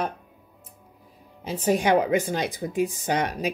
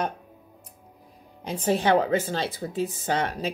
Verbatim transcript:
and see how it resonates with this uh, next